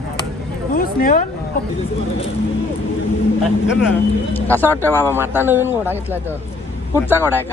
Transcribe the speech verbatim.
कसं वाटतं बाबा, आता नवीन घोडा घेतलाय तर कुठचा घोडा आहे?